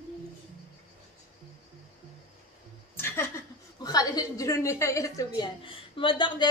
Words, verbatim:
وخلينا نديرو النهاية سفيان. المذاق ديال